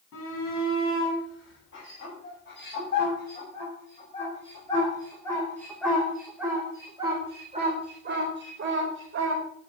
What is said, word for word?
(no speech)